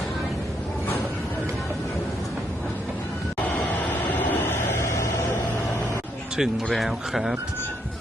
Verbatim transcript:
ถึงแล้วครับ